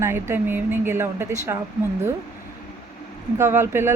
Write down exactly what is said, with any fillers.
Night time evening ఇలా ఉంటుంది shop ముందు. ఇంకా వాళ్ళ పిల్లలు